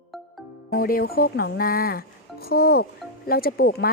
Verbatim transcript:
โมเดลโคกหนองนาโคกเราจะปลูกไม้